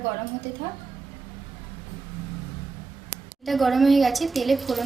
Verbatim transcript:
গরম হতে থাক। এটা গরম হয়ে গেছে, তেলে ফোড়ন